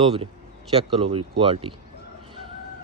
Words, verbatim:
ਲੋ ਵੀਰੇ ਚੈੱਕ ਕਰੋ ਵੀਰੇ ਕੁਆਲਿਟੀ।